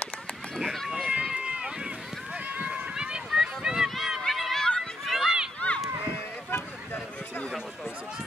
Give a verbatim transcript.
To me, the most basic